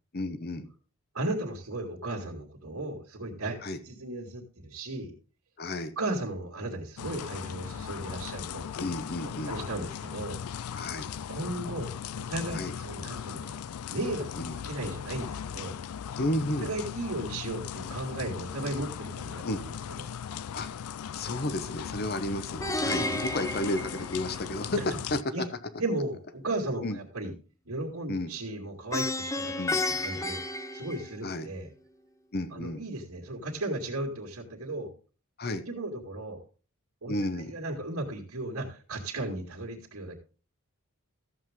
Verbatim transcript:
うんうん。あなたもすごいお母さんのことをすごい大はい。切になさってるし、おはい。母様もあなたにすごい愛情を注いでらっしゃるとうんうん聞いたりしうん。たんですけど、はい。今後お互いはい。にそんな迷惑をかうん。けないじゃないんですけど、うんおうん。互いいいようにしようっていう考えをお互い持ってるってことなんうん。ですか？あ、そうですね。それはありますね。はい。僕はいっぱい迷惑かけてきましたけど。いや、でも、お母様もやうん。っぱり喜んうん。でるし、もう可愛くて仕方がないっていううん。感じですごいするはい。んで、うんあの、いうん。いですね。その価値観が違うっておっしゃったけど、はい。結局のところ、お互いがうん。なんかうまくいくような価値観にたどり着くような